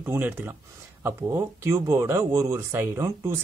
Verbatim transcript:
டூன்னு எடுத்துக்கலாம். அப்போ கியூபோட ஒரு ஒரு சைடும் டூ